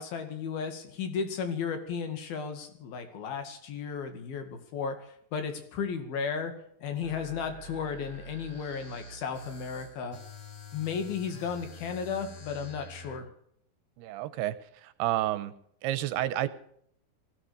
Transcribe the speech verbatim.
outside the U S. He did some European shows like last year or the year before, but it's pretty rare, and he has not toured in anywhere in like South America. Maybe he's gone to Canada, but I'm not sure. Yeah, okay. Um, and it's just I I